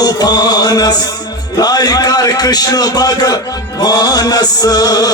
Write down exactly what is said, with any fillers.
तूफानस लायकार Krishna भगवानस।